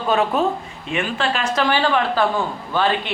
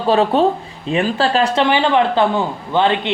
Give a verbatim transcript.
కొరకు ఎంత కష్టమైనా పడతాము. వారికి